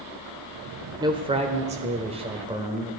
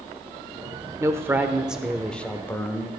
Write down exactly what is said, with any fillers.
No fragments merely shall burn,